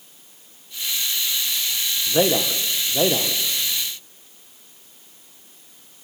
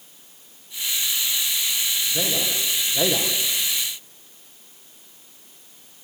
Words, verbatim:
Zaira, Zaira.